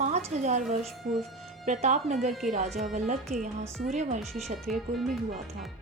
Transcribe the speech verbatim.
पाँच हजार वर्ष पूर्व प्रतापनगर के राजा वल्लभ के यहाँ सूर्यवंशी क्षत्रिय कुल में हुआ था।